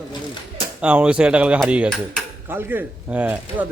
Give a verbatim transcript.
আমার ওই ছেলেটা কালকে হারিয়ে গেছে। কালকে? হ্যাঁ।